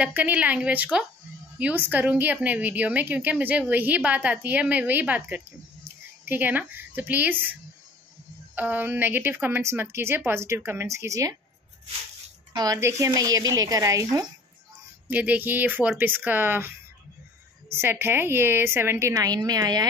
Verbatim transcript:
Deccani language को use करूँगी अपने वीडियो में, क्योंकि मुझे वही बात आती है, मैं वही बात करती हूँ, ठीक है ना। तो प्लीज़ नेगेटिव कमेंट्स मत कीजिए, पॉजिटिव कमेंट्स कीजिए। और देखिए मैं ये भी लेकर आई हूँ, ये देखिए ये फोर पीस का सेट है, ये सेवेंटी नाइन में आया है।